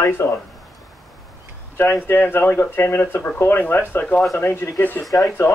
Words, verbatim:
on. James Dan's only got ten minutes of recording left, so guys, I need you to get your skates on.